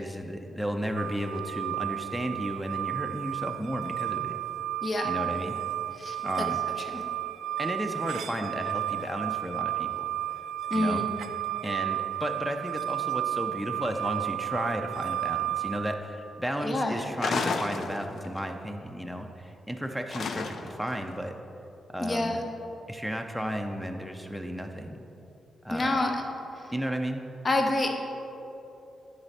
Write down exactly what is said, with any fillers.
they'll never be able to understand you, and then you're hurting yourself more because of it. Yeah. You know what I mean? Um, That's so true. And it is hard to find a healthy balance for a lot of people, you mm. know? And, but, but I think that's also what's so beautiful, as long as you try to find a balance, you know, that balance yeah. is trying to find a balance, in my opinion, you know? Imperfection is perfectly fine, but um, yeah. if you're not trying, then there's really nothing. Um, no. You know what I mean? I agree.